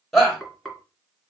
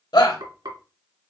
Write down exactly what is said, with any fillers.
Ah!